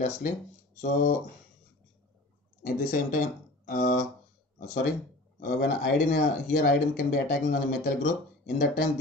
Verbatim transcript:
costly. So at the same time, uh, sorry, uh, when iodine uh, here iodine can be attacking on the methyl group. In that time